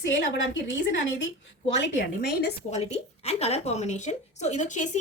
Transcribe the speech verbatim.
Sale అవ్వడానికి reason అనేది quality అండి, main is quality and colour combination. So ఇది వచ్చేసి